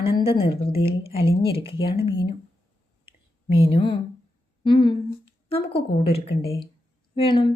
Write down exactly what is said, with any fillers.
ആനന്ദ നിർവൃതിയിൽ അലിഞ്ഞിരിക്കുകയാണ് മീനു. മീനു, നമുക്ക് കൂടൊരുക്കണ്ടേ? വേണം.